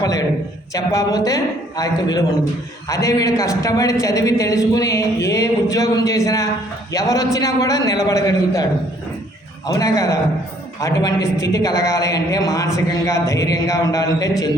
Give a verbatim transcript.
చెప్పలేడు, చెప్పకపోతే ఆ యొక్క విలువ ఉండదు. అదే వీడు కష్టపడి చదివి తెలుసుకుని ఏ ఉద్యోగం చేసినా ఎవరొచ్చినా కూడా నిలబడగలుగుతాడు. అవునా కదా? అటువంటి స్థితి కలగాలి అంటే మానసికంగా ధైర్యంగా ఉండాలంటే